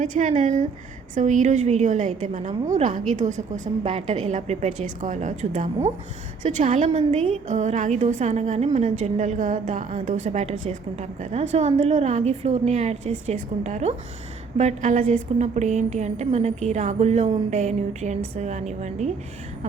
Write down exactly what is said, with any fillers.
Channel. So ఈరోజు వీడియోలో అయితే మనము రాగి దోశ కోసం బ్యాటర్ ఎలా ప్రిపేర్ చేసుకోవాలో చూద్దాము. సో చాలామంది రాగి దోశ అనగానే మనం జనరల్గా దా దోశ బ్యాటర్ చేసుకుంటాం కదా. సో అందులో రాగి ఫ్లోర్ని యాడ్ చేసి చేసుకుంటారు. బట్ అలా చేసుకున్నప్పుడు ఏంటి అంటే మనకి రాగుల్లో ఉండే న్యూట్రియంట్స్ కానివ్వండి